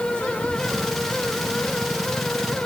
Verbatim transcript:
(no speech)